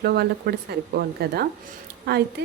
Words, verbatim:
ఇంట్లో వాళ్ళకు కూడా సరిపోను కదా. అయితే